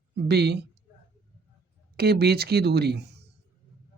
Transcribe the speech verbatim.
B के बीच की दूरी।